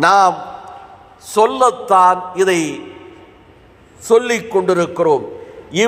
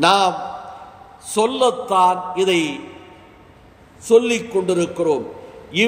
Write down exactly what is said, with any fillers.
நாம் சொல்லத்தான் இதை சொல்லிக் கொண்டிருக்கிறோம்.